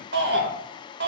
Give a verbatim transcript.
(no speech)